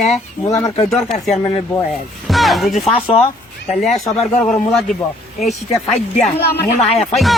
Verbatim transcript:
মূলা আমার কই দরকার চেয়ারম্যানের বয়ের যদি ফাঁসো তাহলে সবার ঘর ঘর মূলা দিব এই শীতে ফাইট দিয়া মূলা আয়া ফাইট